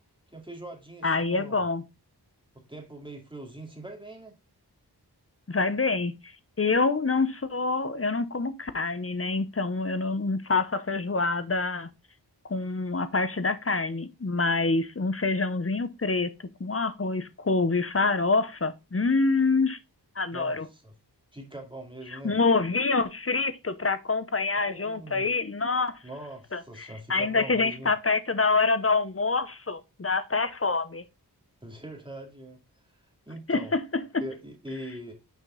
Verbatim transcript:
Que uma feijoadinha assim Aí é no, bom, no tempo meio friozinho, assim, vai bem, né? vai bem. Eu não sou, eu não como carne, né? Então eu não não faço a feijoada com a parte da carne, mas um feijãozinho preto com arroz, couve e farofa, hum, adoro. Nossa, fica bom mesmo, né? Um ovinho frito para acompanhar junto Hum, aí, nossa, nossa senhora, fica ainda que bom a gente está mesmo. perto da hora do almoço, dá até fome. Verdade, né? Então, e, e-